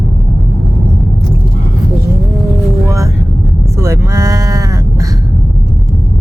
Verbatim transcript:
โอ้สวยมาก